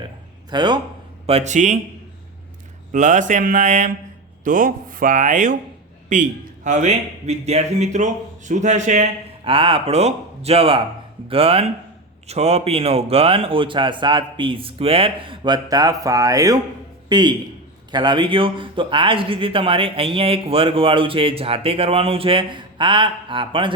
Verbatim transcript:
થયો. પછી પ્લસ એમના એમ તો ફાઇવ પી. હવે વિદ્યાર્થી મિત્રો શું થશે? આ આપણો જવાબ ઘન છ પીનો ઘન ઓછા સાત પી સ્ક્વેર વત્તા ફાઇવ પી. ખ્યાલ આવી ગયો? તો આ જ રીતે તમારે અહીંયા એક વર્ગવાળું છે જાતે કરવાનું છે. આ આ પણ